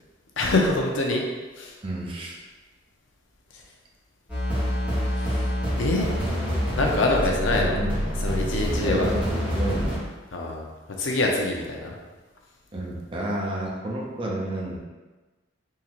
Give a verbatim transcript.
本当に？うん。え？なんかアドバイスないの？そのいちにちでは。うん。ああ、次は次みたいな。うん。ああ、この子はダメなんだ。